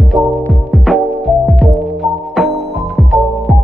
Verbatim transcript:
(no speech)